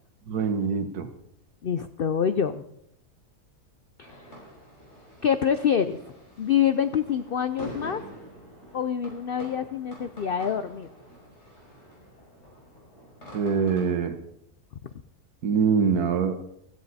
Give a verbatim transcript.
Reñidito. Listo, voy yo. ¿Qué prefieres? ¿Vivir veinticinco años más o vivir una vida sin necesidad de dormir? Eh, ni una,